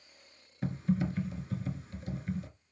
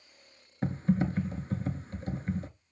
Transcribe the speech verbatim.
(no speech)